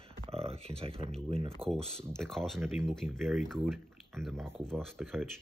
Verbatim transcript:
uh, can take home the win. Of course, the Carlson have been looking very good under Michael Voss, the coach.